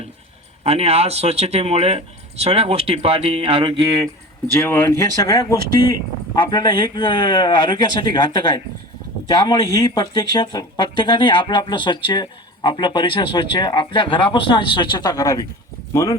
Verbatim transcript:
आणि आज स्वच्छतेमुळे सगळ्या गोष्टी, पाणी, आरोग्य, जेवण, हे सगळ्या गोष्टी आपल्याला एक आरोग्यासाठी घातक आहेत. त्यामुळे ही प्रत्यक्षात प्रत्येकाने आपलं आपलं स्वच्छ, आपला परिसर स्वच्छ, आपल्या घरापासून स्वच्छता करावी. म्हणून